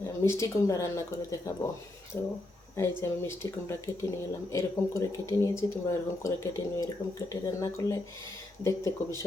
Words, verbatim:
মিষ্টি কুমড়া রান্না করে দেখাবো। তো এই যে আমি মিষ্টি কুমড়া কেটে নিয়ে এলাম, এরকম করে কেটে নিয়েছি, তোমরা এরকম করে কেটে নিয়ে এরকম কেটে রান্না করলে দেখতে খুবই